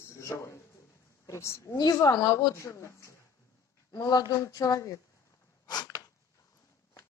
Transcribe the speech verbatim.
Не вам, а вот молодому человеку.